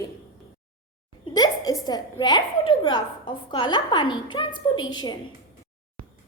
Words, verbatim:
This is the rare photograph of Kala Pani transportation.